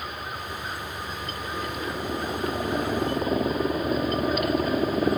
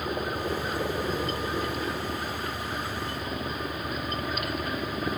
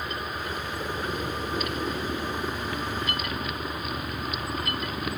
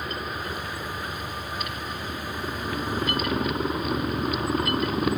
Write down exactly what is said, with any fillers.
(no speech)